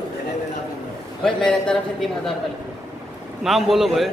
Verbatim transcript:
भाई मेरे तरफ से तीन हजार रुपये। नाम बोलो भाई।